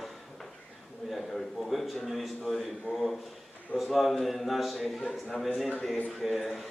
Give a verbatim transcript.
ну, як кажуть, по вивченню історії, по прославленню наших знаменитих